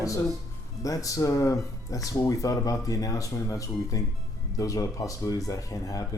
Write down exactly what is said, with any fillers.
So that's uh, that's what we thought about the announcement. That's what we think. Those are the possibilities that can happen.